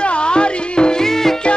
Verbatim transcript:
(no speech)